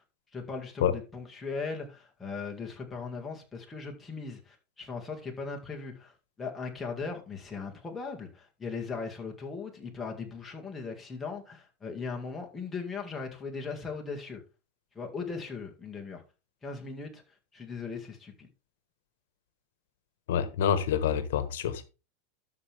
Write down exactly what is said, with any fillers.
Je te parle justement Ouais. d'être ponctuel, euh, de se préparer en avance parce que j'optimise. Je fais en sorte qu'il n'y ait pas d'imprévu. Là, un quart d'heure, mais c'est improbable. Il y a les arrêts sur l'autoroute, il peut y avoir des bouchons, des accidents. Euh, il y a un moment, une demi-heure, j'aurais trouvé déjà ça audacieux. Tu vois, audacieux, une demi-heure. quinze minutes, je suis désolé, c'est stupide. Ouais, non, non, je suis d'accord avec toi sur ça.